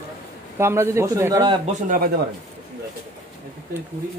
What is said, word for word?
তো আমরা যদি একটু দেখাই বসুন্ধরা পাইতে পারেন